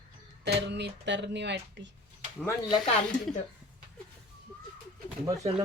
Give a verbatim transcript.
तरणी तरणी वाटती म्हणलं काल तिथं बस